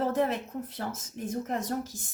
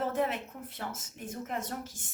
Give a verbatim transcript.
Aborder avec confiance les occasions qui